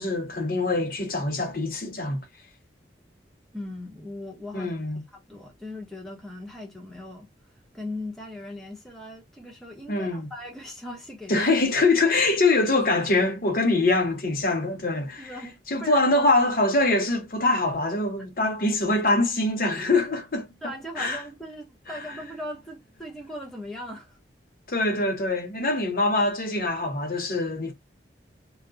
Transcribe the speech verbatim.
是肯定会去找一下彼此这样。嗯，我我好像嗯差不多，就是觉得可能太久没有跟家里人联系了，这个时候应该要嗯，发一个消息给他。对对对，就有这种感觉，我跟你一样，挺像的，对。是的，就不然不然的话，好像也是不太好吧，就担彼此会担心这样。不然就好像就是大家都不知道最最近过得怎么样。对对对，诶那你妈妈最近还好吗？就是你